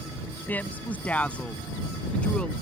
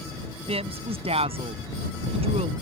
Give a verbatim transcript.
Bibbs was dazzled. He drew a